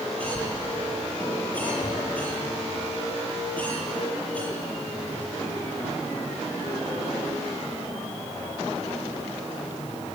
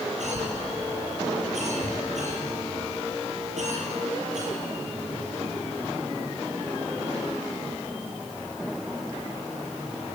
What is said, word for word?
(no speech)